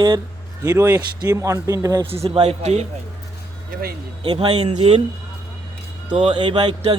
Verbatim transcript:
এর hero Xtreme one twenty five সিসির বাইকটি এফআই ইঞ্জিন। তো এই বাইকটা